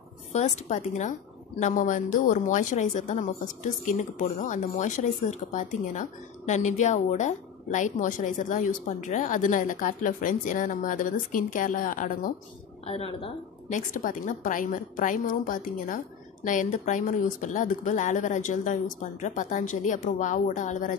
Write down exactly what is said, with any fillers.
First பார்த்தீங்கன்னா நம்ம வந்து ஒரு மாய்ஸ்சரைசர் தான் நம்ம ஃபஸ்ட்டு ஸ்கின்னுக்கு போடணும். அந்த மாய்ஸ்சரைசருக்கு பார்த்தீங்கன்னா நான் நிவ்யாவோட லைட் மாய்ஸ்சரைசர் தான் யூஸ் பண்ணுறேன். அது நான் இதில் காட்டல ஃப்ரெண்ட்ஸ், ஏன்னா நம்ம அது வந்து ஸ்கின் கேரில் அடங்கும், அதனால தான். நெக்ஸ்ட்டு பார்த்தீங்கன்னா ப்ரைமர். ப்ரைமரும் பார்த்தீங்கன்னா நான் எந்த ப்ரைமரும் யூஸ் பண்ணல, அதுக்கு பதில் ஆலோவேரா ஜெல் தான் யூஸ் பண்ணுறேன். பதாஞ்சலி அப்புறம் வாவோட ஆலோவேரா